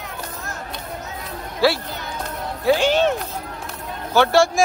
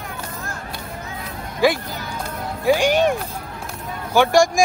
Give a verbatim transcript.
కొట్టొద్దు.